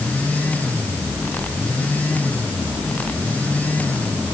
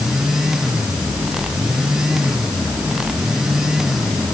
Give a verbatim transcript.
(no speech)